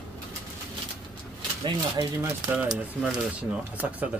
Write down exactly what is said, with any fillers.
麺が入りましたら安丸出しの浅草だし